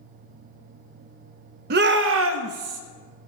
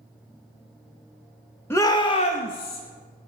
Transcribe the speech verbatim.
Nice!